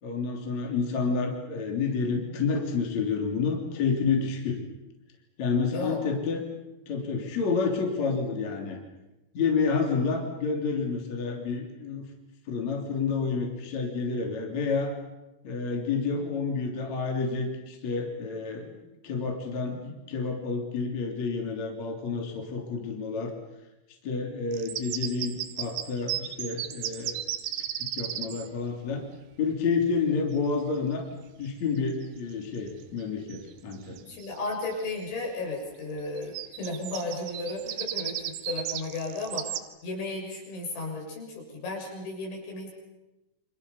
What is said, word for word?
Ondan sonra insanlar, eee, ne diyelim, tırnak içinde söylüyorum bunu, keyfine düşkün. Yani mesela Ya, Antep'te tabii, tabii, şu olay çok fazladır yani. Yemeği hazırlar, gönderir mesela bir, ııı, fırına. Fırında o yemek pişer, gelir eve veya, eee, gece on birde ailecek, işte, eee, kebapçıdan kebap alıp gelip evde yemeler, balkona sofra kurdurmalar, işte, eee, geceleyin parkta, işte, eee, piknik yapmalar falan filan. Böyle keyiflerine, boğazlarına düşkün bir, eee, şey, memleket Antep. şimdi Antep deyince evet, eee, lahmacunları evet, Türkler aklıma geldi ama yemeğe düşkün insanlar için çok iyi. Ben şimdi yemek yemeyi